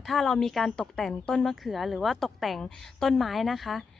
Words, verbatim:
ถ้าเรามีการตกแต่งต้นมะเขือหรือว่าตกแต่งต้นไม้นะคะ